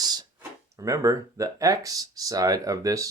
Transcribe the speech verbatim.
x. Remember, the x side of this